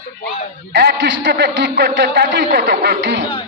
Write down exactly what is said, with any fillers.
এক স্টেপে ঠিক করতে তাতেই কত গতি।